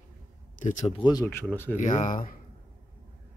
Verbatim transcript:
Der zerbröselt schon, hast du gesehen? Ja.